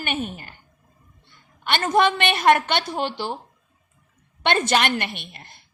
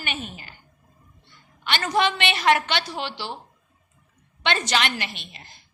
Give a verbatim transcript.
नहीं है। अनुभव में हरकत हो तो पर जान नहीं है।